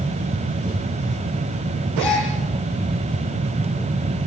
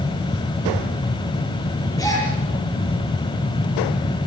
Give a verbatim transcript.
(no speech)